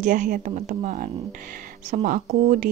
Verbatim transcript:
ya teman-teman sama aku di